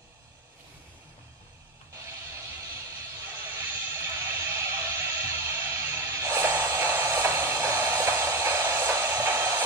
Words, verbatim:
(no speech)